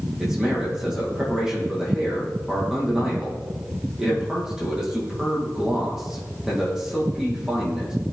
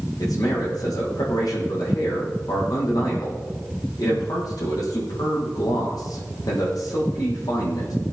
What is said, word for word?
Its merits as a preparation for the hair are undeniable. It imparts to it a superb gloss and a silky finement